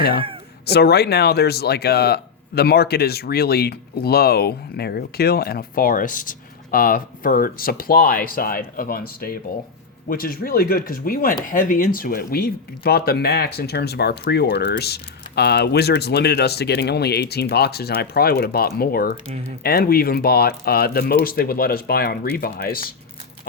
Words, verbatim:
Yeah. So right now there's like a the market is really low, Mario Kill and a forest uh, for supply side of Unstable, which is really good because we went heavy into it. We bought the max in terms of our pre-orders. Uh, Wizards limited us to getting only eighteen boxes, and I probably would have bought more. Mm-hmm. And we even bought uh, the most they would let us buy on rebuys.